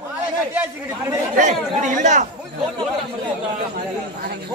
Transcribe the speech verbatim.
மாலை கட்டியாச்சு.